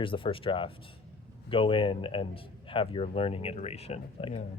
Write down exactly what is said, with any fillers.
here's the first draft, go in and have your learning iteration. Like, yeah.